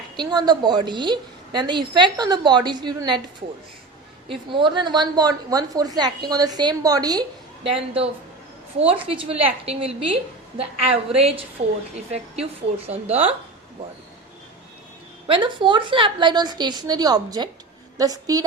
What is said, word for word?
acting on the body, then the effect on the body is due to net force. If more than one body, one force is acting on the same body, then the force which will acting will be the average force, effective force on the body. When the force is applied on stationary object, the speed